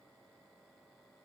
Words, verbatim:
(no speech)